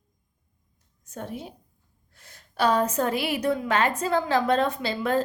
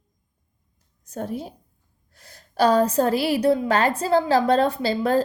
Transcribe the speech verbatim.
Sorry. Uh, sorry, ಇದೊಂದು maximum number of member